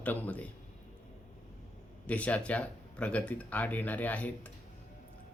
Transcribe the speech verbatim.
टर्ममध्ये देशाच्या प्रगतीत आड येणारे आहेत.